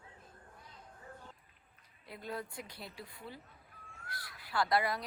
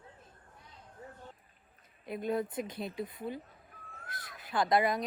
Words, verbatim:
এগুলো হচ্ছে ঘেঁটু ফুল, সাদা রঙের।